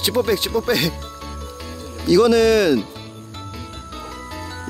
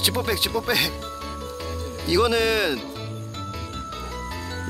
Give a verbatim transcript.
지퍼백 지퍼백. 이거는